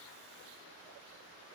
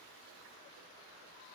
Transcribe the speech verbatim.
(no speech)